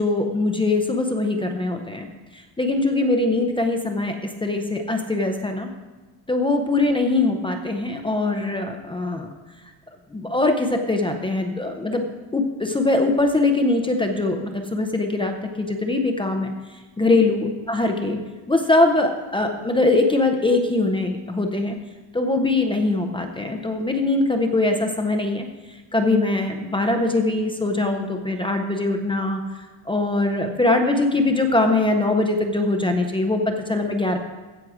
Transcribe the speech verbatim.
जो मुझे सुबह-सुबह ही करने होते हैं। लेकिन चूँकि मेरी नींद का ही समय इस तरह से अस्त-व्यस्त है ना, तो वो पूरे नहीं हो पाते हैं और अ, और खिसकते जाते हैं। द मतलब उप सुबह ऊपर से लेके नीचे तक जो मतलब सुबह से लेके रात तक के जितने भी काम हैं, घरेलू, बाहर के, वो सब अ, मतलब एक के बाद एक ही उन्हें होते हैं, तो वो भी नहीं हो पाते हैं। तो मेरी नींद का भी कोई ऐसा समय नहीं है। कभी मैं बारह बजे भी सो जाऊँ तो फिर आठ बजे उठना, और फिर आठ बजे की भी जो काम है या नौ बजे तक जो हो जाने चाहिए, वो पता चला मैं ग्यारह